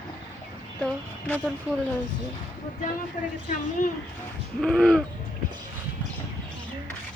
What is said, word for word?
তো নতুন ফুল হয়েছে। জামা পড়ে গেছে আম্মু।